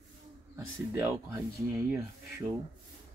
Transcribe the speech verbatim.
A Sidel com radinho aí, ó. Show.